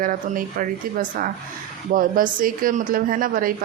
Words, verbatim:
वगैरह तो नहीं पड़ रही थी, बस हाँ बस एक मतलब है ना बरई